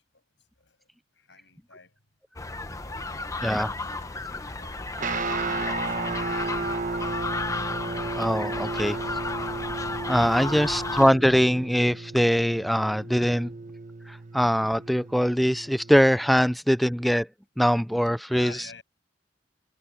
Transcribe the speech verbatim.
Yeah. Oh, okay. Uh, I just wondering if they uh didn't uh what do you call this? If their hands didn't get numb or freeze.